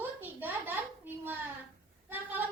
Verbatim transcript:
tiga, dan lima. Nah, kalau